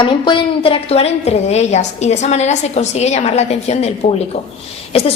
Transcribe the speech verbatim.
También pueden interactuar entre ellas y de esa manera se consigue llamar la atención del público. Este es